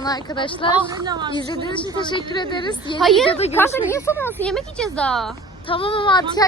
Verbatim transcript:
Arkadaşlar izlediğiniz için teşekkür ederiz. Yeni Hayır kanka niye son olsun, yemek yiyeceğiz daha. Tamam ama artık